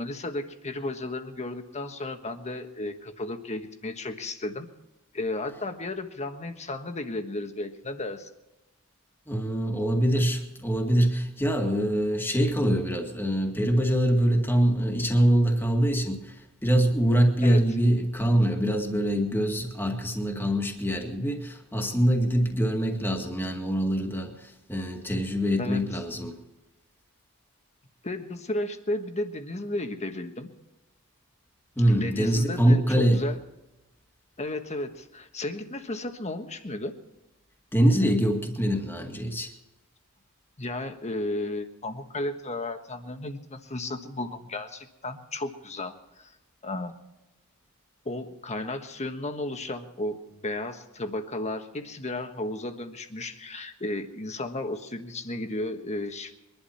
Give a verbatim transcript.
Manisa'daki peri bacalarını gördükten sonra ben de e, Kapadokya'ya gitmeyi çok istedim. E, hatta bir ara planlayıp seninle de gidebiliriz belki. Ne dersin? Aa, olabilir, olabilir. Ya e, şey kalıyor biraz. E, peri bacaları böyle tam e, İç Anadolu'da kaldığı için biraz uğrak bir yer Evet. gibi kalmıyor. Biraz böyle göz arkasında kalmış bir yer gibi. Aslında gidip görmek lazım. Yani oraları da e, tecrübe etmek Evet. lazım. Ve bu süreçte bir de Denizli'ye gidebildim. Hmm, Denizli Denizli'de de çok Pamukkale. güzel. Evet, evet. Sen gitme fırsatın olmuş muydu? Denizli'ye yok gitmedim daha önce hiç. Ya e, Pamukkale travertenlerine gitme fırsatı buldum. Gerçekten çok güzel. E, O kaynak suyundan oluşan o beyaz tabakalar hepsi birer havuza dönüşmüş. E, insanlar o suyun içine giriyor. E,